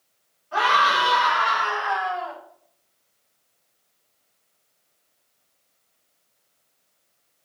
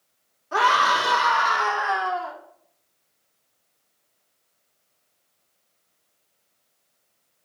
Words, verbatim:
(no speech)